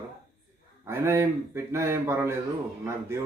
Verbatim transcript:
అయినా ఏం పెట్టినా ఏం పర్వాలేదు, నాకు దేవుడు